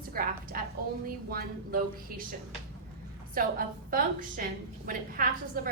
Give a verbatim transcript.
graft at only one location. So a function, when it passes the